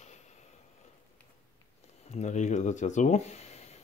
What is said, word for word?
In der Regel ist es ja so,